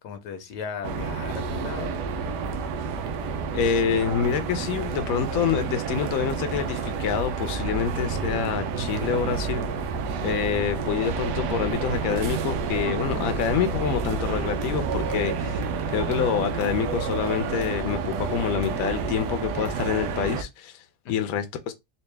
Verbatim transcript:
como te decía, recomendado? Eh, mira que sí, de pronto no- el destino todavía no está clarificado, posiblemente sea Chile o Brasil. Eh, voy de pronto por ámbitos académicos que, bueno, académicos como tanto recreativos, porque creo que lo académico solamente me ocupa como la mitad del tiempo que pueda estar en el país y el Ujú. resto pues